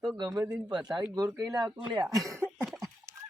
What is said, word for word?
તો ગમે તેને પથારી ગોળ કઈ નાખું લ્યા.